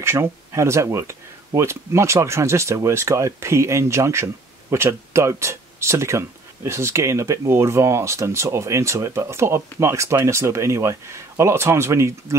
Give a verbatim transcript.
directional. How does that work? Well, it's much like a transistor where it's got a P N junction, which are doped silicon. This is getting a bit more advanced and sort of into it, but I thought I might explain this a little bit anyway. A lot of times when you